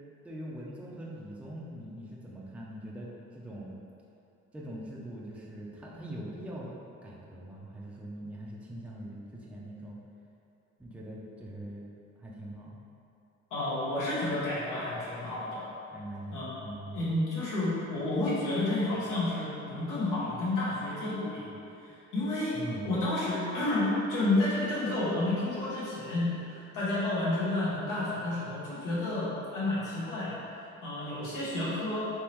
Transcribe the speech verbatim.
对于文综和理综，你你是怎么看？你觉得这种这种制度就是它它有必要改革吗？还是说你你还是倾向于之前那种？你觉得就是还挺好？呃，我是觉得改革还挺好的。嗯嗯嗯，嗯，就是我我会觉得这好像是能更好的跟大学兼顾了。因为我当嗯时就是你在这个政策我没听说之前，大家报完中专和大学的时候就觉得哎蛮奇怪的。呃，有些学科